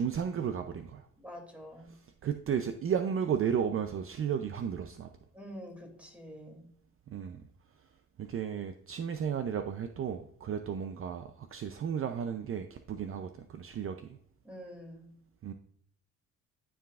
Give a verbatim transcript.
중상급을 가버린 거야. 맞아. 그때 이제 이 악물고 내려오면서 실력이 확 늘었어 나도. 음, 그렇지. 음, 이게 취미생활이라고 해도 그래도 뭔가 확실히 성장하는 게 기쁘긴 하거든. 그런 실력이. 음. 음.